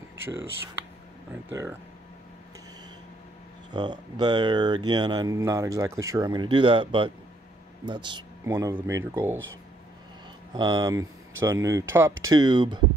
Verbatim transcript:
which is right there. So there again, I'm not exactly sure I'm going to do that, but that's one of the major goals. Um, so new top tube.